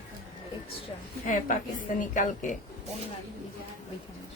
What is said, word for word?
extra হ্যাঁ পাকিস্তানি কালকে